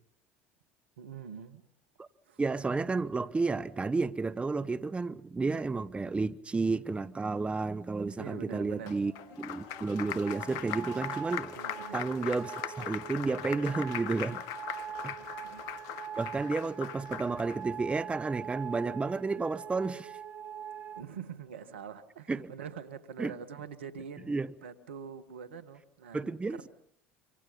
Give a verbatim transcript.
Mhm. Ya soalnya kan Loki ya tadi yang kita tahu Loki itu kan dia emang kayak licik, kenakalan. Kalau Iya misalkan kita benar lihat benar. di mitologi-mitologi Asgard kayak gitu kan. Cuman tanggung jawab sebesar itu dia pegang gitu kan. Bahkan dia waktu pas pertama kali ke T V E kan aneh kan banyak banget ini Power Stone. Nggak salah. Bener banget bener banget. Cuma dijadiin Iya, batu buat anu. Nah, betul ker biasa.